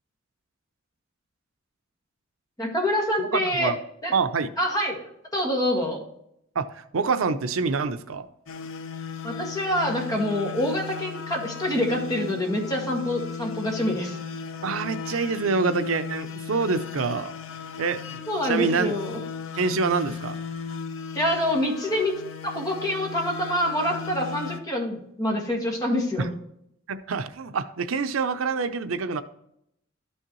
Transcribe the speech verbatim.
中村さんっ若さんは、て、な、あ、はい。あ、はい。どうぞどうぞ。あ、若さんって趣味なんですか？私は、なんかもう、大型犬か、一人で飼ってるので、めっちゃ散歩、散歩が趣味です。あー、めっちゃいいですね、大型犬。そうですか。え、そうなんですちなみになん、よ。犬種は何ですか？いや、あの、道で見つけた保護犬をたまたまもらったらさんじゅっキロまで成長したんですよ。あ、じゃあ犬種はわからないけど、でかくな。